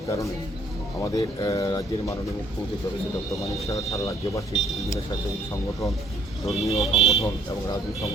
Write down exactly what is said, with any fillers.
কারণে আমাদের রাজ্যের মাননীয় মুখ্যমন্ত্রী প্রফেসর ডক্টর মানিক সাহা সারা রাজ্যবাসী বিভিন্ন স্বেচ্ছাসেবী সংগঠন, ধর্মীয় সংগঠন এবং রাজনৈতিক